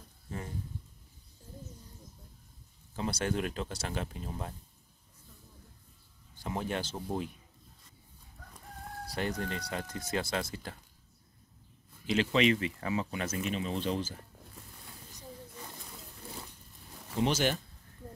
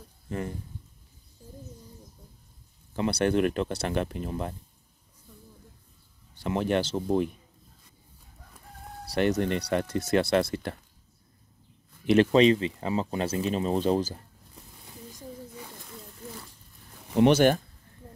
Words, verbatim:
Mm. Kama saizi ulitoka saa ngapi nyumbani? Saa moja. Saa moja asubuhi. Saizi ni saa tisa, saa sita. Ilikuwa hivi ama kuna zingine umeuza uza? Umeuza ya?